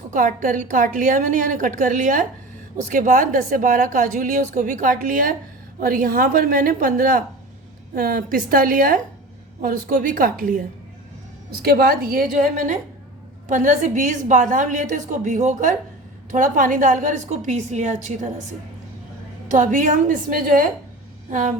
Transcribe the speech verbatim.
को काट कर काट लिया है मैंने, यानी कट कर लिया है। उसके बाद दस से बारह काजू लिए, उसको भी काट लिया है। और यहाँ पर मैंने पंद्रह पिस्ता लिया है और उसको भी काट लिया है। उसके बाद ये जो है मैंने पंद्रह से बीस बादाम लिए थे, इसको भिगोकर थोड़ा पानी डालकर इसको पीस लिया अच्छी तरह से। तो अभी हम इसमें जो है